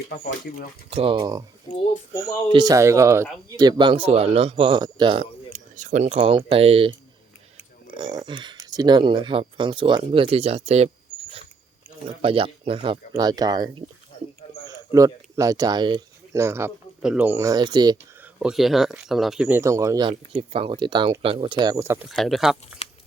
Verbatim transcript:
ก็พี่ชัยก็เจ็บบางส่วนเนาะเพราะจะขนของไปที่นั่นนะครับบางส่วนเพื่อที่จะเซฟประหยัดนะครับรายจ่ายลดรายจ่ายนะครับลดลงนะ เอฟ ซี โอเคฮะสำหรับคลิปนี้ต้องขออนุญาตคลิปฟังกดติดตามกดไลค์กดแชร์กดซับสไครบ์ด้วยครับ